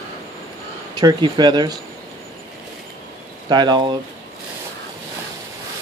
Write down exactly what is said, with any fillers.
turkey feathers, dyed olive,